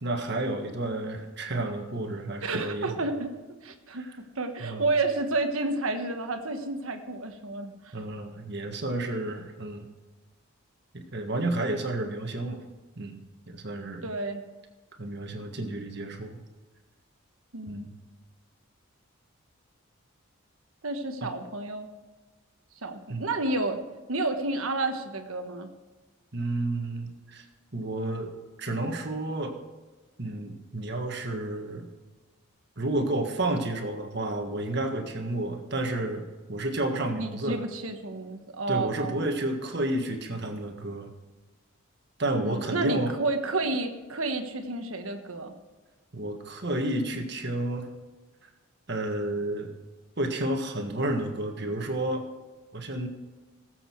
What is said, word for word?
那还有一段这样的故事还可以。对，我也嗯是最近才知道，他最近才跟我说的。嗯，也算是嗯，呃，王俊凯也算是明星了，嗯，也算是对，跟明星近距离接触。嗯，嗯但是小朋友，小，那嗯你有你有听阿拉斯的歌吗？嗯，我只能说，嗯，你要是如果给我放几首的话，我应该会听过，但是我是叫不上名你记不字。清楚名字对，我是不会哦。去刻意去听他们的歌，但我嗯，肯定那你会刻意刻意去听谁的歌？我刻意去听，呃，会听很多人的歌，比如说我现